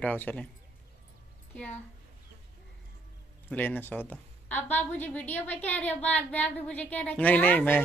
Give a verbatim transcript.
आओ चले। क्या लेने सौदा? अब आप मुझे वीडियो पे कह रहे हो, बाद में आपने मुझे कह रहा नहीं नहीं मैं